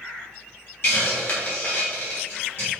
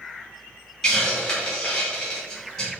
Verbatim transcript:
(no speech)